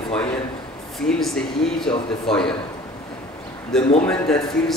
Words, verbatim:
Fire feels the heat of the fire. The moment that feels